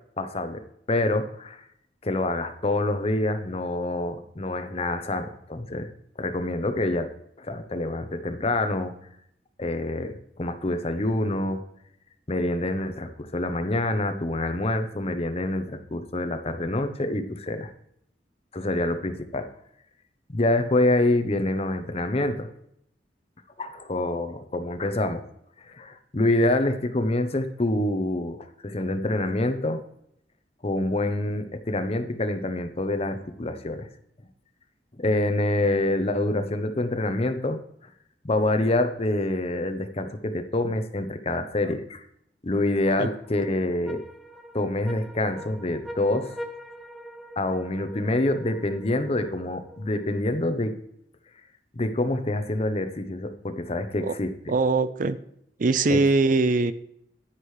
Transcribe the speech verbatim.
pasable, pero que lo hagas todos los días no, no es nada sano. Entonces, te recomiendo que ya, o sea, te levantes temprano, eh, comas tu desayuno, meriendes en el transcurso de la mañana, tu buen almuerzo, meriendes en el transcurso de la tarde-noche y tu cena. Eso sería lo principal. Ya después de ahí vienen los entrenamientos. O, ¿Cómo empezamos? Lo ideal es que comiences tu sesión de entrenamiento con un buen estiramiento y calentamiento de las articulaciones. En el, la duración de tu entrenamiento va a variar del descanso que te tomes entre cada serie. Lo ideal es que tomes descansos de dos a un minuto y medio, dependiendo de cómo, dependiendo de, de cómo estés haciendo el ejercicio, porque sabes que existe. Ok. Y si